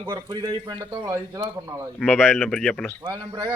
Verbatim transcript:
ਗੁਰਪ੍ਰੀਤ ਦਾ ਜੀ ਪਿੰਡ ਧੌਲਾ ਜੀ ਜ਼ਿਲ੍ਹਾ ਬਰਨਾਲਾ ਜੀ। ਮੋਬਾਈਲ ਨੰਬਰ ਜੀ ਆਪਣਾ? ਮੋਬਾਈਲ ਨੰਬਰ ਹੈਗਾ